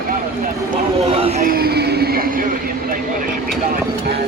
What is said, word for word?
One more last.